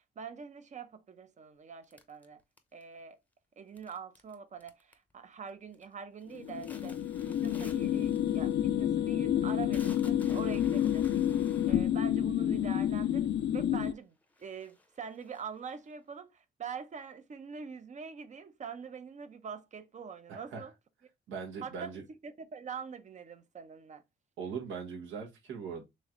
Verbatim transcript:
Bence hani şey yapabilirsin onu gerçekten de. Ee, elinin altına alıp hani her gün her gün değil de işte ya fitness'ı bir gün ara verirsin, oraya gidebilirsin. Ee, bence bunu bir değerlendir ve bence e, seninle bir anlaşma yapalım. Ben sen seninle yüzmeye gideyim, sen de benimle bir basketbol oyna. Nasıl? Bence Hatta bence bisiklete falan da binelim seninle. olur, bence güzel fikir bu arada.